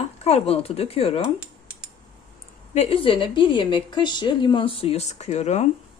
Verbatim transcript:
karbonatı döküyorum. Ve üzerine bir yemek kaşığı limon suyu sıkıyorum.